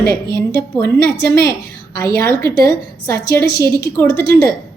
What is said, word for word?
എൻ്റെ പൊന്നച്ചമ്മേ, അയാൾക്കിട്ട് സച്ചിയുടെ ശരിക്ക് കൊടുത്തിട്ടുണ്ട്.